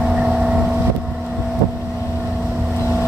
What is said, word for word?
(no speech)